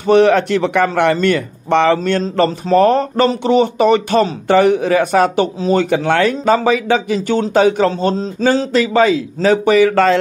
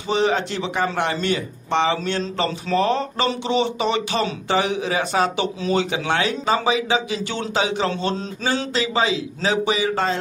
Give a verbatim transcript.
ធ្វើអាជីវកម្មរ៉ែមាសបើមានដុំថ្មដុំគ្រួសតូចធំត្រូវរក្សាទុកមួយកន្លែងដើម្បីដឹកជញ្ជូនទៅក្រុមហ៊ុននិងទីបីនៅពេលដែល